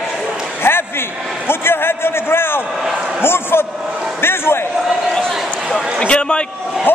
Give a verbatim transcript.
Happy. Put your head on the ground. Move foot this way. Get a mic.